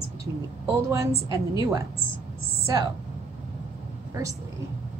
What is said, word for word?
between the old ones and the new ones. So, firstly,